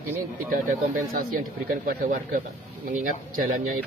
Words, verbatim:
Ini tidak ada kompensasi yang diberikan kepada warga, Pak, mengingat jalannya itu